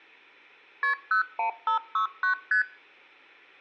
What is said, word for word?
(no speech)